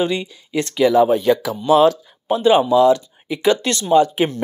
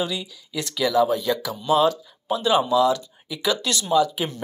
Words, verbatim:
इसके अलावा यकम मार्च, पंद्रह मार्च, इकतीस मार्च के